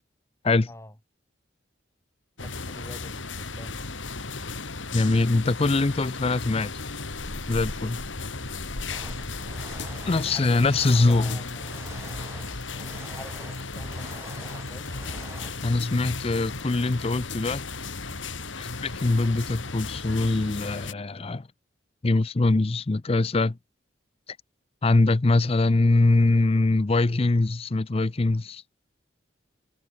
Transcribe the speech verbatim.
حلو. اه. بس خلي بالك من الحسبان. جميل، انت كل اللي انت قلته ده انا سمعته زي الفل. نفس عارف نفس الحسبان الذوق. ده معناه عارف الحسبان ده معناه ايه يا سيد؟ انا سمعت كل اللي انت قلته ده. بريكنج باد، بيتر كول سول، جيم اوف ثرونز، مكاسة. عندك مثلا فايكنجز، سمعت فايكنجز؟